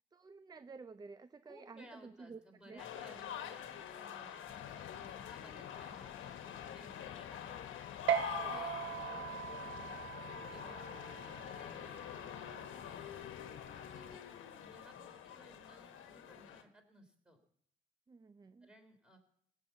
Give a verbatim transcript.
चोरून नजर वगैरे असं काही खूप आहे वेळा का तुमच्या होतं असं ग्रुपमधले? बऱ्याच वेळा होतं काय? असं, की अ, ग्रुपमध्ये ना एकतरी अ, म्हणजे अ, एक असे अ, बाकीच्या ग्रुप्समध्ये हा गोष्टी घडणं खूप कमी हातात नसतं. हं, हं, हं. कारण अ